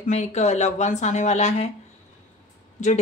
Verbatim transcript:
में एक love once आने वाला है जो